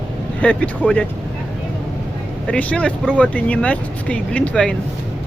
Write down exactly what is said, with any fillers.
підходять. Рішили спробувати німецький глінтвейн.